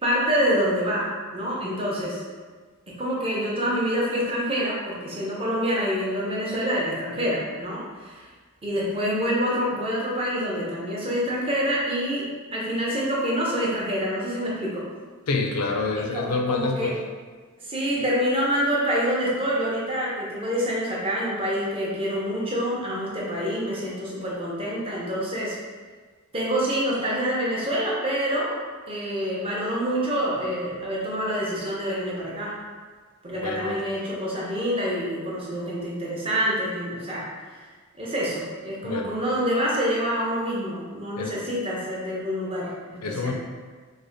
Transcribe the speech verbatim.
parte de dónde va, ¿no? Entonces, es como que yo toda mi vida fui extranjera, porque siendo colombiana viviendo en Venezuela era extranjera, ¿no? Y después vuelvo a otro, voy a otro país donde también soy extranjera y al final siento que no soy extranjera, no sé si me explico. Sí, claro, es, Es es como, normal como después. que sí, termino amando el país donde estoy. Yo ahorita que tengo diez años acá, en un país que quiero mucho, amo este país, me siento súper contenta. Entonces, tengo sí nostalgia de Venezuela, pero eh, valoro mucho eh, haber tomado la decisión de venirme para acá. Porque acá Bueno, también he hecho cosas lindas y he conocido gente interesante. y, O sea, es eso. Es como que bueno, uno donde va se lleva a uno mismo. No es, necesita ser de algún lugar eso especial.